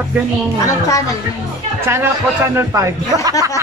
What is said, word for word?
Ganun. Anong channel? Channel ko, channel five.